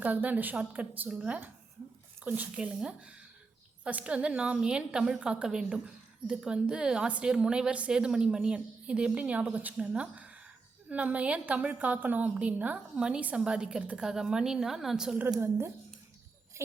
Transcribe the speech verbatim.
அதுக்காக தான் இந்த ஷார்ட்கட் சொல்கிறேன், கொஞ்சம் கேளுங்க. ஃபஸ்ட்டு வந்து நாம் ஏன் தமிழ் காக்க வேண்டும், இதுக்கு வந்து ஆசிரியர் முனைவர் சேதுமணி மணியன். இது எப்படி ஞாபகம் வச்சுக்கணுன்னா, நம்ம ஏன் தமிழ் காக்கணும் அப்படின்னா மணி சம்பாதிக்கிறதுக்காக. மணினா நான் சொல்கிறது வந்து